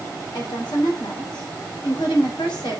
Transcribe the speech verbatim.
I've done some at once, including my first set